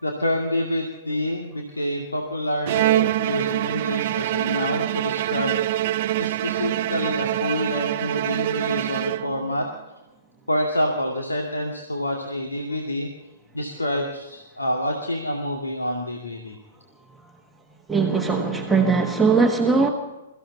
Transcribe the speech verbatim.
The tranquility became popular format. For example, the sentence to watch a D V D describes uh, watching a movie on D V D. Thank you so much for that. So let's go